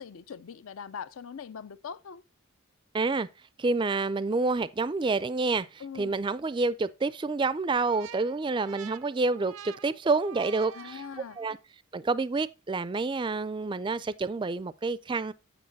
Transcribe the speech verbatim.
gì để chuẩn bị và đảm bảo cho nó nảy mầm được tốt không? À, khi mà mình mua hạt giống về đó nha, thì Ừ. mình hổng có gieo trực tiếp xuống giống đâu, kiểu giống như là, mình hông có gieo được trực tiếp xuống vậy được. À. Mình có bí quyết là mấy, a mình á sẽ chuẩn bị một cái khăn